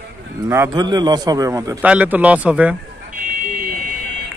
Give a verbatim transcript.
না ধরলে লস হবে আমাদের। তাহলে তো লস হবে।